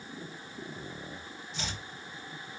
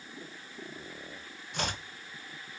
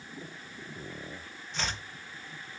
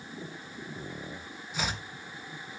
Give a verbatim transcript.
(no speech)